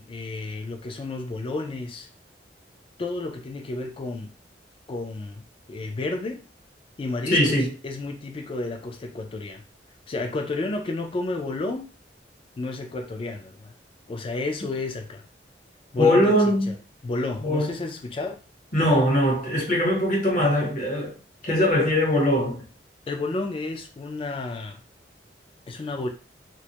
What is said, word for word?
eh, lo que son los bolones, todo lo que tiene que ver con, con eh, verde y mariscos, sí, sí. es muy típico de la costa ecuatoriana. O sea, ecuatoriano que no come bolón no es ecuatoriano, ¿verdad? O sea, eso es acá. Bolón. Bolón. Bolón. ¿No sé si has escuchado? No, no, explícame un poquito más. ¿A qué se refiere bolón? El bolón es una, es una,